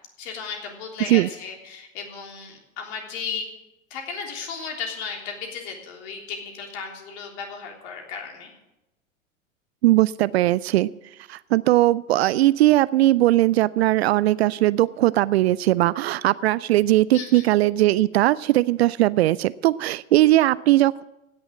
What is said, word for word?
সেটা অনেকটা বদলে জি। গেছে এবং আমার যেই থাকে না যে সময়টা আসলে অনেকটা বেঁচে যেত ওই টেকনিক্যাল টার্মস গুলো ব্যবহার করার কারণে। বুঝতে পেরেছি। তো আ এই যে আপনি বললেন যে আপনার অনেক আসলে দক্ষতা বেড়েছে বা আপনার আসলে যে হু, হু। টেকনিক্যাল এর যে ইটা সেটা কিন্তু আসলে বেড়েছে। তো এই যে আপনি যখন